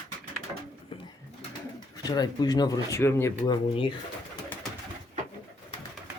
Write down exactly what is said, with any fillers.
Wczoraj późno wróciłem, nie byłem u nich.